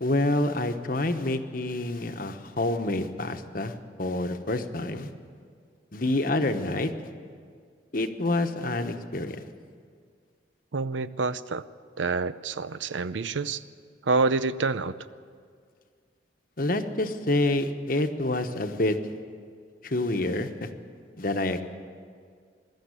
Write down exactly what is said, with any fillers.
Well, I tried making a homemade pasta for the first time the other night. It was an experience. Homemade pasta. That sounds ambitious. How did it turn out? Let's just say it was a bit chewier than I